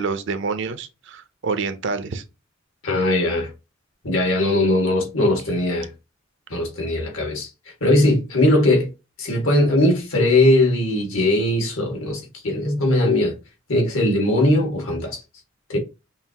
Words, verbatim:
los demonios orientales. Ah, ya. Ya, ya, no, no, no, no los, no los tenía, no los tenía en la cabeza. Pero a mí sí, a mí lo que, si me ponen, a mí Freddy, Jason, no sé quién es, no me da miedo. Tiene que ser el demonio o fantasmas. Sí.